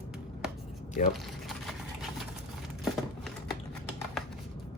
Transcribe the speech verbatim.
Yep.